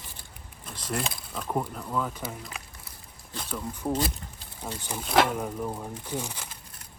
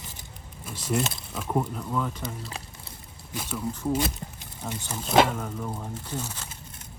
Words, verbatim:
You see, I caught that water now with some food and some oil alone and thing.